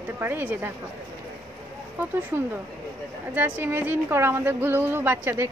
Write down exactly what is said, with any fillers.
হতে পারে। এই যে দেখো কত সুন্দর, জাস্ট ইমেজিন করো আমাদের গুলো গুলো বাচ্চাদের